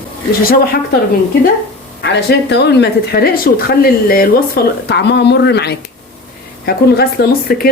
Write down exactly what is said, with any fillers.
مش هشوح اكتر من كده علشان التوابل ما تتحرقش وتخلي الوصفه طعمها مر معاكي. هكون غاسله نص كيلو